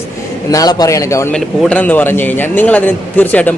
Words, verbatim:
നാളെ പറയാണ് ഗവൺമെൻറ് കൂട്ടണം എന്ന് പറഞ്ഞു കഴിഞ്ഞാൽ നിങ്ങളതിന് തീർച്ചയായിട്ടും